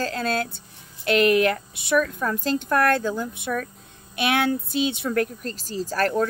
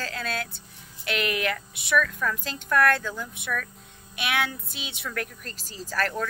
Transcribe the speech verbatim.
in it a shirt from Sanctified, the lymph shirt, and seeds from Baker Creek Seeds. I ordered